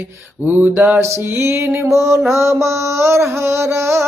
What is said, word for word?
উদাসীন মন আমার হারা